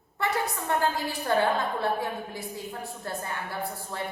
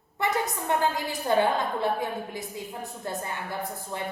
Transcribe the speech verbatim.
Pada kesempatan ini, saudara, lagu-lagu yang dipilih Stephen sudah saya anggap sesuai